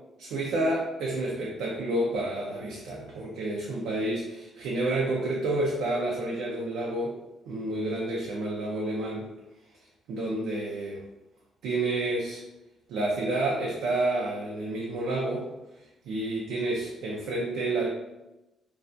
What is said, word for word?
Suiza es un espectáculo para la vista, porque es un país, Ginebra en concreto está a las orillas de un lago muy grande que se llama el lago Lemán, donde tienes, la ciudad está en el mismo lago y tienes enfrente la